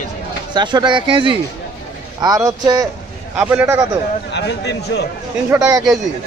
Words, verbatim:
চারশো টাকা কেজি। আর হচ্ছে আপেল এটা কত? আপেল তিনশো তিনশো টাকা কেজি।